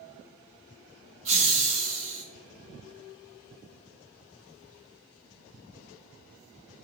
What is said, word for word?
(no speech)